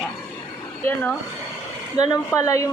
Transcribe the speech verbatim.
Yan o. Ganun pala yung